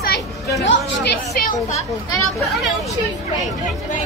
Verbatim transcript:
Say, watch this silver, then I'll put a little toothpick.